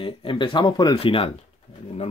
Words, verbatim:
Empezamos por el final.